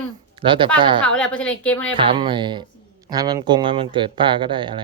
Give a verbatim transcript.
แล้วแต่ป้าป้าเขาแหละไปเล่นเกมอะไรถามไอ้งานมันกงงานมันเกิดป้าก็ได้อะไร